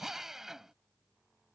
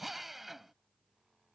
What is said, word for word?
(no speech)